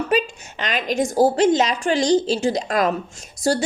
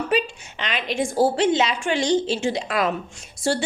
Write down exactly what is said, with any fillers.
armpit and it is open laterally into the arm. So